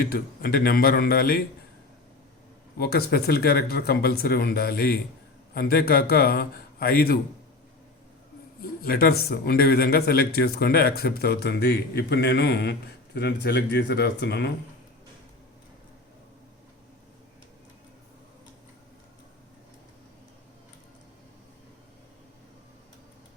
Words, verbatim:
అంటే నెంబర్ ఉండాలి, ఒక స్పెషల్ క్యారెక్టర్ కంపల్సరీ ఉండాలి. అంతేకాక ఐదు లెటర్స్ ఉండే విధంగా సెలెక్ట్ చేసుకోండి, యాక్సెప్ట్ అవుతుంది. ఇప్పుడు నేను చూడండి సెలెక్ట్ చేసి రాస్తున్నాను.